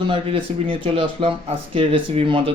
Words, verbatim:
নয়টি রেসিপি নিয়ে চলে আসলাম। আজকের রেসিপি মজা